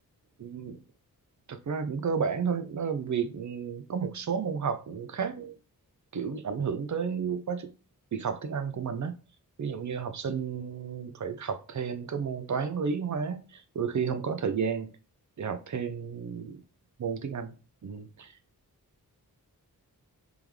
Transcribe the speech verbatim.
Ừm, thực ra cũng cơ bản thôi, đó là việc, ừm, có một số môn học, ừm, khác, kiểu, ảnh hưởng tới quá trình việc học tiếng Anh của mình á. Ví dụ như học sinh phải học thêm các môn toán, lý, hóa, đôi khi hông có thời gian để học thêm môn tiếng Anh. Ừm.